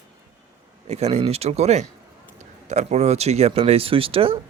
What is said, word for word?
এখানে ইনস্টল করে তারপরে হচ্ছে কি আপনারা এই সুইচটা